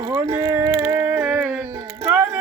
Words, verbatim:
Oley!